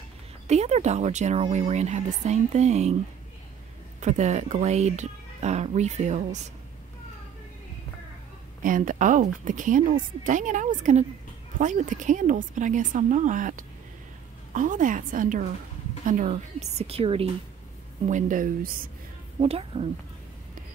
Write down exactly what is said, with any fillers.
The other Dollar General we were in had the same thing for the Glade uh, refills. And, oh, the candles. Dang it, I was going to play with the candles, but I guess I'm not. All that's under, under security windows. Well, darn.